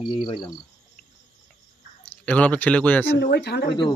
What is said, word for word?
এই পাইলাম না। এখন আপনার ছেলে কই আছে? ওই ঠান্ডা